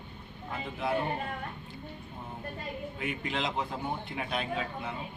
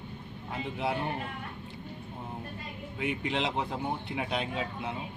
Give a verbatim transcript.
అందుకు గాను వెయ్యి పిల్లల కోసము చిన్న ట్యాంక్ కట్టుకున్నాను.